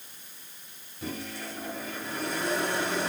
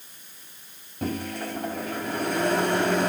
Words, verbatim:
(no speech)